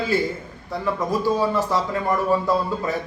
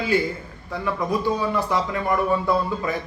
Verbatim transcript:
ತನ್ನ ಪ್ರಭುತ್ವವನ್ನು ಸ್ಥಾಪನೆ ಮಾಡುವಂತ ಒಂದು ಪ್ರಯತ್ನ